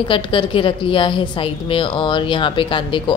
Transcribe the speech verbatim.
cut करके रख लिया है साइड में और यहाँ पे कांदे को